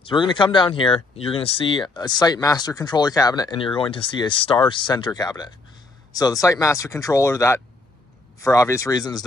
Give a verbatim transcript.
So we're going to come down here. You're going to see a Site Master Controller cabinet, and you're going to see a Star Center cabinet. So the Site Master Controller, that for obvious reasons